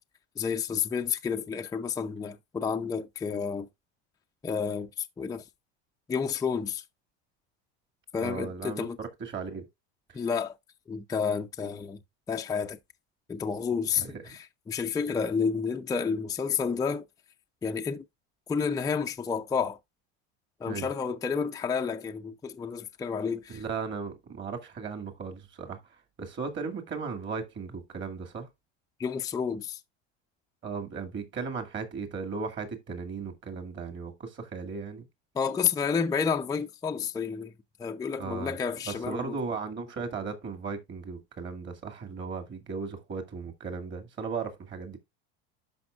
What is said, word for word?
زي سسبنس كده في الاخر. مثلا خد عندك آه آه اسمه ايه ده، جيم اوف ثرونز. فاهم اه انت لا انت ما مت... اتفرجتش عليه. لا، انت انت انت عايش حياتك، انت محظوظ. مش الفكرة ان انت المسلسل ده، يعني انت كل النهاية مش متوقعة. انا مش عارف، ايوه. هو تقريبا اتحرق لك يعني من كتر ما الناس بتتكلم عليه. لا انا ما اعرفش حاجه عنه خالص بصراحه، بس هو تقريبا بيتكلم عن الفايكنج والكلام ده صح؟ جيم اوف ثرونز. اه يعني بيتكلم عن حياه ايه طيب، اللي هو حياه التنانين والكلام ده، يعني هو قصه خياليه يعني؟ اه، قصة خيالية بعيد عن الفايك خالص يعني. بيقول لك اه مملكة في بس الشمال. برضه عندهم شويه عادات من الفايكنج والكلام ده صح، اللي هو بيتجوزوا اخواتهم والكلام ده، بس انا بعرف من الحاجات دي.